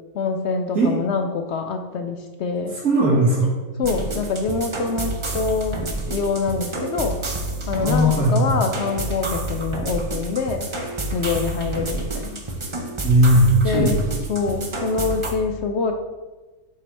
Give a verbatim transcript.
温泉とかも何個かあったりして、そんなのあるんですか？そう、なんか地元の人用なんですけど、あの何個かは観光客にもオープンで無料で入れるみたいな。えー、で、そう、そのうちすごい